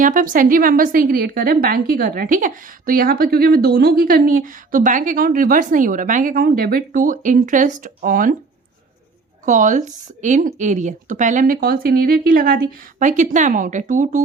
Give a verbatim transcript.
यहाँ पे हम सैलरी मेंबर्स नहीं क्रिएट कर रहे हैं, बैंक की कर रहे हैं, ठीक है। तो यहाँ पर क्योंकि हमें दोनों की करनी है तो बैंक अकाउंट रिवर्स नहीं हो रहा, bank account debit to interest on calls in area. तो पहले हमने कॉल्स इन एरिया की लगा दी, भाई कितना अमाउंट है, टू टू